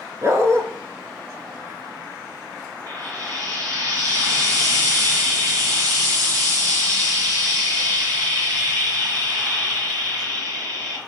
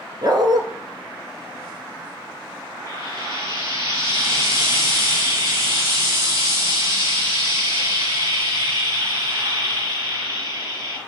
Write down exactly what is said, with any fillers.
(no speech)